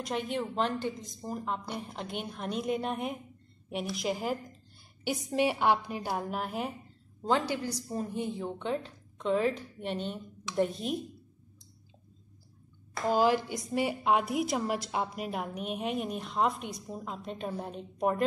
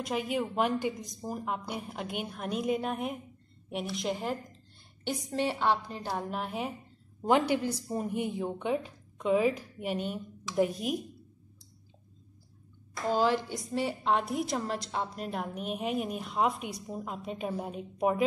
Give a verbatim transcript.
चाहिए। One table spoon आपने again Honey लेना है यानी शहद। इसमें आपने डालना है वन टेबल स्पून ही योगर्ट, कर्ड यानी दही, और इसमें आधी चम्मच आपने डालनी है यानी हाफ टी स्पून आपने टर्मेरिक पाउडर